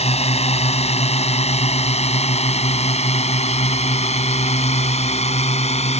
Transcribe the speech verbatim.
(no speech)